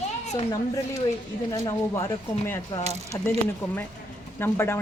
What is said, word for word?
so ನಮ್ಮದ್ರಲ್ಲಿ ಇದನ್ನು ನಾವು ವಾರಕ್ಕೊಮ್ಮೆ ಅಥವಾ ಹದಿನೈದು ದಿನಕ್ಕೊಮ್ಮೆ ನಮ್ಮ ಬಡಾವಣೆ